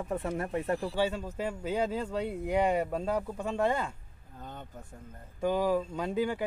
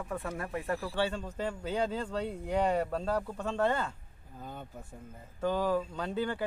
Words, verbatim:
पसंद है, पैसा खूब। भाई से पूछते हैं, भैया दिनेश भाई ये बंदा आपको पसंद आया? हाँ पसंद है। तो मंडी में